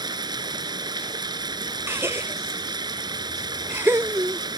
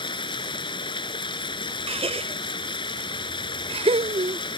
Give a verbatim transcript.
(no speech)